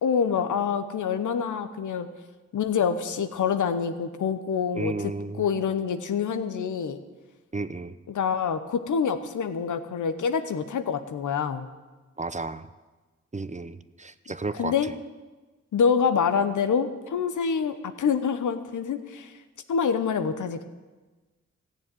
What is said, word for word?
어 막 아 그냥 얼마나 그냥 문제없이 걸어 다니고 보고 뭐 듣고 음, 이러는 게 중요한지 음, 음, 그러니까 고통이 없으면 뭔가 그걸 깨닫지 못할 것 같은 거야. 맞아. 음, 음. 진짜 그럴 것 같아. 근데 너가 말한 대로 평생 아픈 사람한테는 차마 이런 말을 못하지.